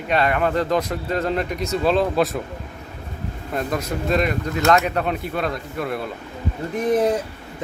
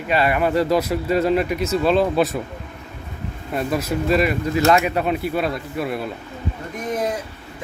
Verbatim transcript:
আমাদের দর্শকদের জন্য একটু কিছু বলো, বসো। হ্যাঁ, দর্শকদের যদি লাগে তখন কি করা যায়, কি করবে বলো? যদি